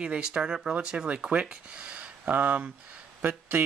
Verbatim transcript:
They start up relatively quick, um, but the